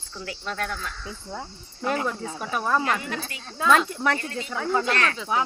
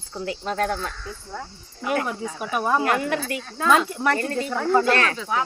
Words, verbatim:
తీసుకుంది మా పెదమ్మ. నేను కూడా తీసుకుంటా.